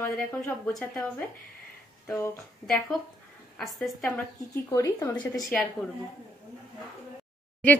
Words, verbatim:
আমাদের এখন সব গোছাতে হবে। তো দেখো আস্তে আস্তে আমরা কি কি করি তোমাদের সাথে শেয়ার করব। যে